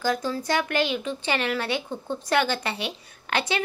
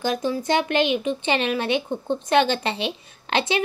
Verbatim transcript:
तुमचं आपल्या यूट्यूब चॅनलमध्ये खूप खूप स्वागत आहे। आजच्या